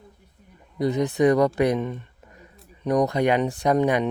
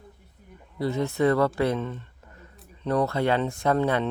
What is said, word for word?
อยู่ซื่อๆบ่เป็นโนขยันซ้ำนั้น